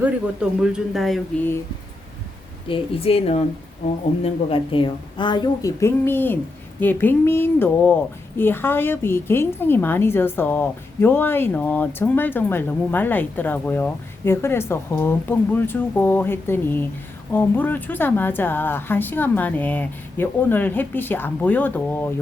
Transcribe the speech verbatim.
그리고 또 물 준다 여기. 예, 이제는 어, 없는 것 같아요. 아, 여기 백민. 예, 백민도 이 하엽이 굉장히 많이 져서 요 아이는 정말 정말 너무 말라 있더라고요. 예, 그래서 흠뻑 물 주고 했더니 어, 물을 주자마자 한 시간 만에 예, 오늘 햇빛이 안 보여도